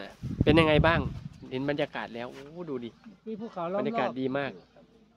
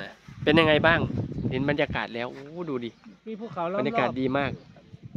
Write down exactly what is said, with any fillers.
เป็นยังไงบ้างเห็นบรรยากาศแล้วโอ้ดูดิมีภูเขาบรรยากาศดีมาก